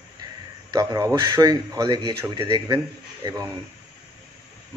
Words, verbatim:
তো আপনারা অবশ্যই হলে গিয়ে ছবিটা দেখবেন এবং